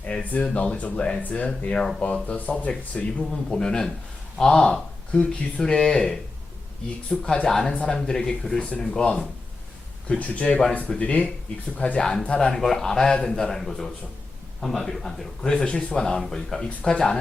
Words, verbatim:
as knowledge of as they are about the subjects 이 부분 보면은 아, 그 기술에 익숙하지 않은 사람들에게 글을 쓰는 건 그 주제에 관해서 그들이 익숙하지 않다라는 걸 알아야 된다라는 거죠. 그렇죠? 한마디로 반대로. 그래서 실수가 나오는 거니까 익숙하지 않은